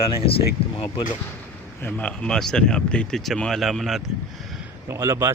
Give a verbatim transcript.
Sana insekto, mga bulok. May master yung updated sa mga alaman natin. Yung alabas